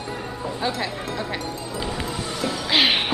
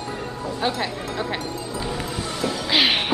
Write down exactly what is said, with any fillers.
Okay, okay.